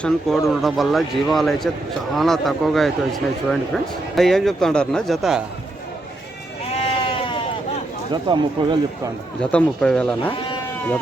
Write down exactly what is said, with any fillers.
Code ఉండడం వల్ల జీవాలు అయితే చాలా తక్కువగా అయితే వచ్చినాయి. చూడండి ఫ్రెండ్స్, ఏం చెప్తా ఉంటారు నా జత జత ముప్పై వేలు చెప్తా ఉంటారు. జత ముప్పై వేలనా?